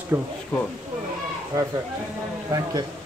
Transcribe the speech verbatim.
Score. Score. Perfect. Thank you.